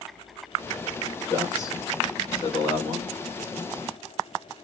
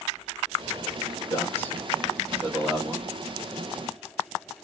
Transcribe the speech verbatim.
Ducks. Is that the loud one?